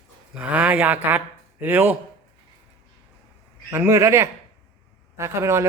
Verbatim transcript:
มาอย่ากัดเร็วมันมืดแล้วเนี่ยไปเข้าไปนอนเลย